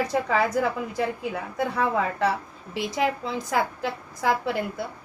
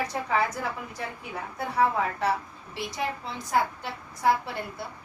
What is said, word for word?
काळात जर आपण विचार केला तर हा वाटा बेचाळीस पॉईंट सात टक्के सातपर्यंत